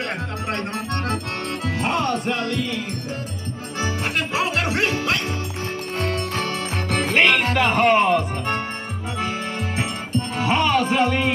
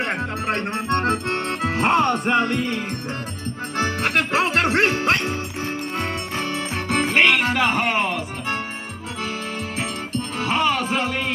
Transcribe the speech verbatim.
pra ir, não. Rosa linda. Atenção, quero vir, vai. Linda Rosa. Rosa linda.